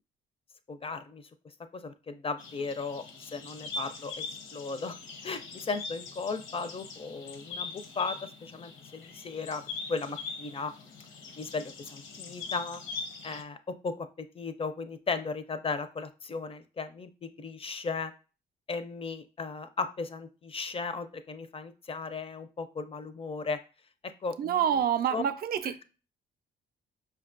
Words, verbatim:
Sfogarmi su questa cosa perché davvero se non ne parlo esplodo. Mi sento in colpa dopo una buffata, specialmente se di sera, perché poi la mattina mi sveglio appesantita, ehm, ho poco appetito, quindi tendo a ritardare la colazione, il che mi impigrisce e mi, uhm, appesantisce, oltre che mi fa iniziare un po' col malumore. Ecco, mhmm, No, ma ma so quindi ti